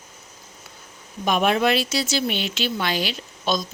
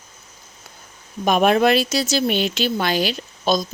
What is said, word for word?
বাবার বাড়িতে যে মেয়েটি মায়ের অল্প